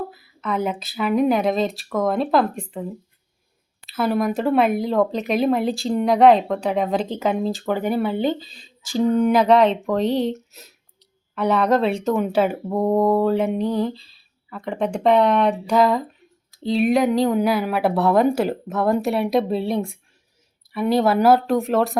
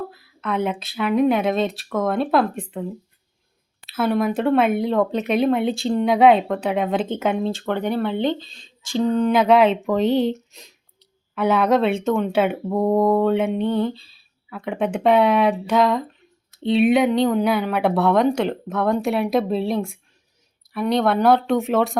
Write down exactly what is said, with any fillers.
ఆ లక్ష్యాన్ని నెరవేర్చుకో అని పంపిస్తుంది. హనుమంతుడు మళ్ళీ లోపలికి వెళ్ళి మళ్ళీ చిన్నగా అయిపోతాడు. ఎవరికి కనిపించకూడదని మళ్ళీ చిన్నగా అయిపోయి అలాగా వెళ్తూ ఉంటాడు. బోళ్ళన్నీ అక్కడ పెద్ద పెద్ద ఇళ్ళన్నీ ఉన్నాయన్నమాట. భవంతులు భవంతులు అంటే బిల్డింగ్స్ అన్నీ వన్ ఆర్ టూ ఫ్లోర్స్